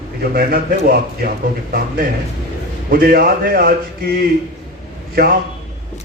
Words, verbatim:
जो मेहनत है वो आपकी आंखों के सामने है। मुझे याद है आज की शाम